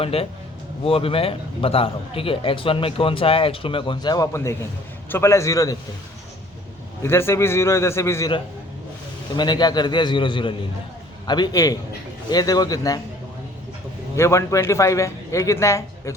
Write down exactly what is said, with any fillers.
Point है वो अभी मैं बता रहा हूँ, ठीक है। एक्स वन में कौन सा है, एक्स टू में कौन सा है वो अपन देखेंगे। तो पहले ज़ीरो देखते हैं, इधर से भी ज़ीरो इधर से भी ज़ीरो है, तो मैंने क्या कर दिया ज़ीरो ज़ीरो ले लिया। अभी ए ए देखो कितना है, ए वन ट्वेंटी फाइव है, ए कितना है